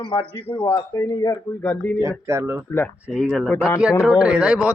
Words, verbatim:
ਮਰਜੀ ਕੋਈ ਵਾਸਤਾ ਹੀ ਨਹੀਂ ਯਾਰ, ਕੋਈ ਗੱਲ ਹੀ ਨਹੀਂ। ਕਰ ਲੋ, ਸਹੀ ਗੱਲ ਹੈ। ਬਾਕੀ ਅਟਰੋ ਟਰੇ ਦਾ ਹੀ ਬਹੁਤ